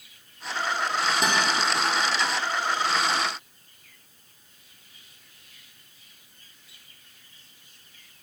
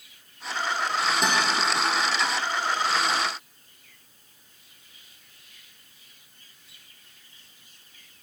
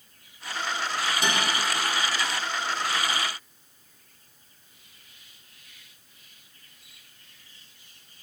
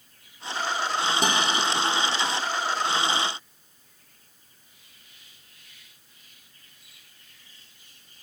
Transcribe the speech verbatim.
(no speech)